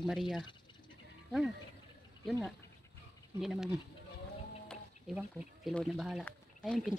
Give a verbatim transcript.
Maria. Ah, yun nga. Hindi naman, ewan ko, si Lord na bahala. Ayun, pinto.